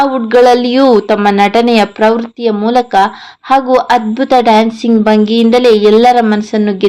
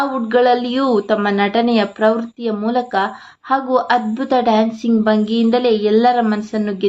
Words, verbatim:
ವುಡ್ಗಳಲ್ಲಿಯೂ ತಮ್ಮ ನಟನೆಯ ಪ್ರವೃತ್ತಿಯ ಮೂಲಕ ಹಾಗೂ ಅದ್ಭುತ ಡ್ಯಾನ್ಸಿಂಗ್ ಭಂಗಿಯಿಂದಲೇ ಎಲ್ಲರ ಮನಸ್ಸನ್ನು